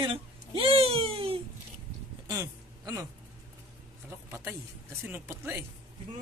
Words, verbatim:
Yay! Uh, ano? Kala ko patay. Kasi nung putla eh.